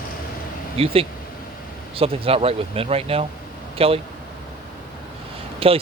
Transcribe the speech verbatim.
You think something's not right with men right now, Kelly? Kelly